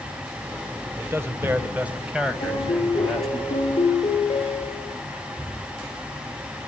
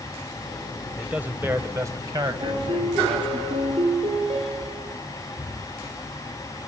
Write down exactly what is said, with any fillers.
It doesn't bear the best of characters.